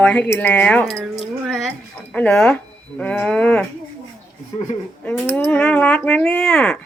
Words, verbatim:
ปล่อยให้กินแล้วอ๋อเหรอเออน่ารักนะเนี่ย